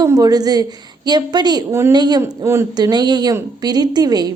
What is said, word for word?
பொழுது எப்படி உன்னையும் உன் துணையையும் பிரித்து வை